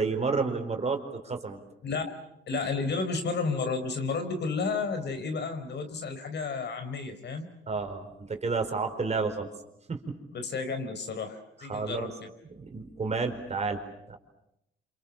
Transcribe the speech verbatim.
زي مره من المرات اتخصمت. لا لا، الاجابه مش مره من المرات، بس المرات دي كلها زي ايه بقى، لو تسال حاجه عاميه، فاهم. اه انت كده صعبت اللعبه خالص. بس هي جامده الصراحه، تيجي نجرب خلاص كده. ومال، تعال.